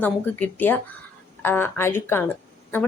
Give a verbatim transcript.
നമുക്ക് കിട്ടിയ അഴുക്കാണ്.